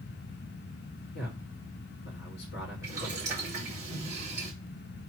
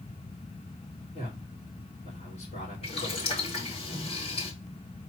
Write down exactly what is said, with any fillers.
Yeah, but I was brought up in